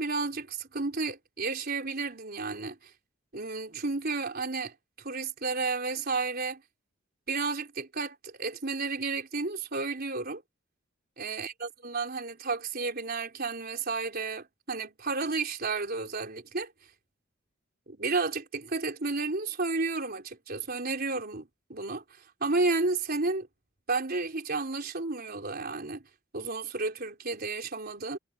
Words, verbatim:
birazcık sıkıntı yaşayabilirdin yani. Hmm, Çünkü hani turistlere vesaire birazcık dikkat etmeleri gerektiğini söylüyorum. Ee, en azından hani taksiye binerken vesaire hani paralı işlerde özellikle birazcık dikkat etmelerini söylüyorum açıkçası. Öneriyorum bunu. Ama yani senin bence hiç anlaşılmıyor da yani uzun süre Türkiye'de yaşamadığın.